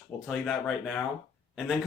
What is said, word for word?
We'll tell you that right now. And then